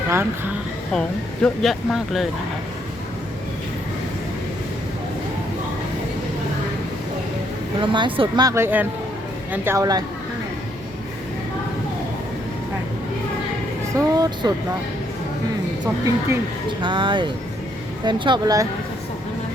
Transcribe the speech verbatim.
ร้านค้าของเยอะแยะมากเลยนะคะผลไม้สดมากเลยแอนแอนจะเอาอะไรสดสดเนาะสดจริงๆใช่แอนชอบอะไร